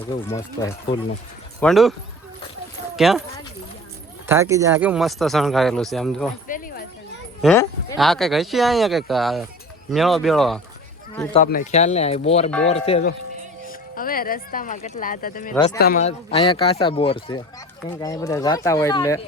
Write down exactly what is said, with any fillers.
કેવું મસ્ત છે ફૂલનું વંડુ ક્યાં થાકી જાય કેવું મસ્ત શણગારેલું છે આમ જો હે આ કંઈક હસી અહીંયા કંઈક મેળો બેળો એ તો આપણે ખ્યાલ ને બોર બોર છે તો હવે રસ્તામાં કેટલા હતા તમે રસ્તામાં અહીંયા કાસા બોર છે કેમ કે અહીંયા બધા જાતા હોય એટલે